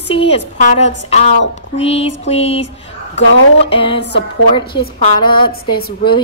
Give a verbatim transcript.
See his products out. Please, please go and support his products. There's really